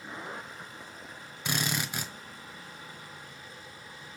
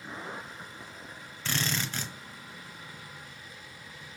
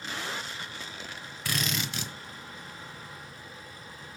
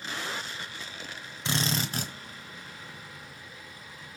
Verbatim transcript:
(no speech)